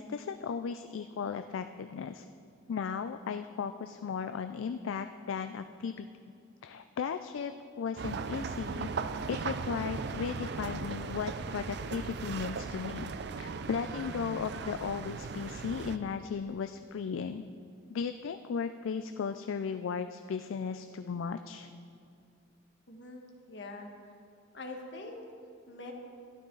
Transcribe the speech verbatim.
doesn't always equal effectiveness. Now I focus more on impact than activity. That shift wasn't easy. It required redefining what productivity means to me. Letting go of the always busy imagine was freeing. Do you think workplace culture rewards busyness too much? Mhm. Yeah. I think